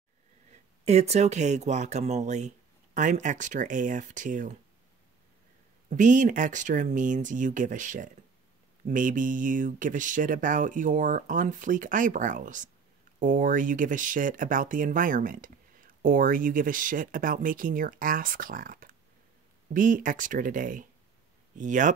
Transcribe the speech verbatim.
It's okay, guacamole. I'm extra A F too. Being extra means you give a shit. Maybe you give a shit about your on-fleek eyebrows, or you give a shit about the environment, or you give a shit about making your ass clap. Be extra today. Yup,